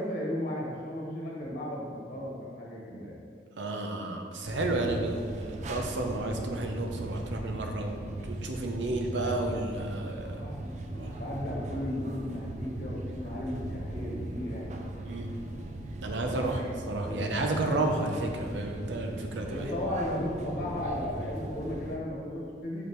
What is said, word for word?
مثلا يوم واحد عشان هو الموسيقى كان معبد الأهرامات أو حاجة كده. اه بس حلو يعني لو انت اصلا عايز تروح الاقصر وهتروح من الاهرام وتشوف النيل بقى وال اه قعدنا كمان برضه تحديد كده وفي المعالم السياحية الكبيرة يعني. مم. انا عايز اروح الصراحه يعني عايز اجربها على فكره فاهم انت الفكره هي تبقى طبعا لو طبعا على حاجة بقول لك كده لما كنت بتبتدي